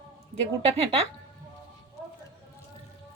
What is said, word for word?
যে গুড়টা ফেটা